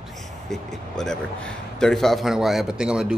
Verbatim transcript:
Whatever. thirty-five hundred watt amp. I think I'm gonna do